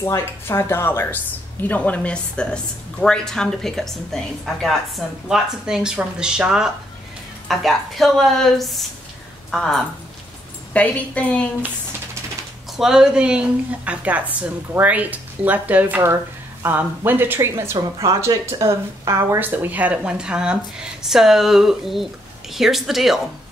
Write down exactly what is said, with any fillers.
like five dollars. You don't want to miss this. Great time to pick up some things. I've got some lots of things from the shop. I've got pillows, um, baby things, clothing. I've got some great leftover um, window treatments from a project of ours that we had at one time. So here's the deal.